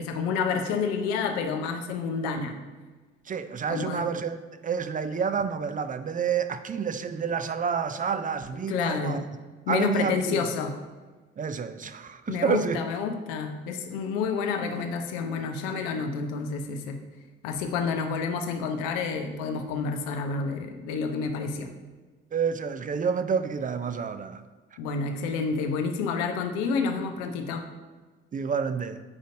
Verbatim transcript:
O sea, como una versión de la Ilíada, pero más mundana. Sí, o sea, es una versión, es la Ilíada novelada. En vez de Aquiles, el de las aladas alas, vida, claro. no. Menos pretencioso. Eso es. Me gusta, sí. me gusta. Es muy buena recomendación. Bueno, ya me lo anoto entonces ese. Así cuando nos volvemos a encontrar eh, podemos conversar a ver de, de lo que me pareció. Eso es, que yo me tengo que ir además ahora. Bueno, excelente. Buenísimo hablar contigo y nos vemos prontito. Igualmente.